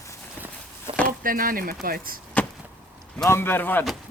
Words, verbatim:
Top ten anime fights. Number one.